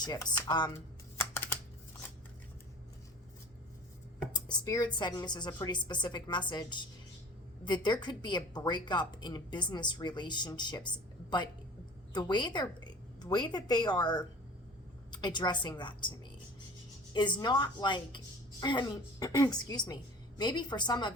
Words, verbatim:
Ships. Um, Spirit said, and this is a pretty specific message, that there could be a breakup in business relationships, but the way they're, the way that they are addressing that to me is not like, I mean, excuse me, maybe for some of